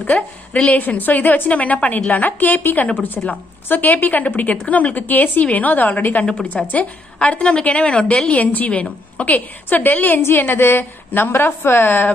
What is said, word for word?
Relation. So இதை வச்சு நம்ம என்ன பண்ணிடலாம்னா கேபி கண்டுபிடிச்சிடலாம். சோ கேபி கண்டுபிடிக்கிறதுக்கு நம்மளுக்கு கேசி வேணும், அது ஆல்ரெடி கண்டுபிடிச்சாச்சு. அடுத்து நம்மளுக்கு என்ன வேணும், டெல் என்ஜி வேணும். ஓகே, சோ டெல் என்ஜி என்னது, நம்பர் ஆஃப்